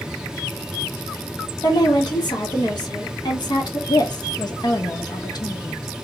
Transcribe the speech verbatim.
Then they went inside the nursery and sat with this was Eleanor's opportunity.